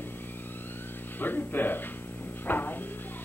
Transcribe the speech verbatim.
Look at that. Try.